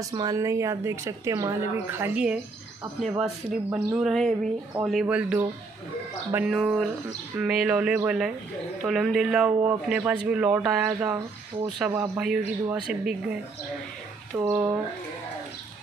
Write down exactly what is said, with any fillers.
माल नहीं, आप देख सकते हैं माल अभी खाली है। अपने पास सिर्फ बन्नूर है अभी अवेलेबल, दो बन्नूर मेल अवेलेबल है। तो अल्हम्दुलिल्लाह वो अपने पास भी लॉट आया था, वो सब आप भाइयों की दुआ से बिक गए। तो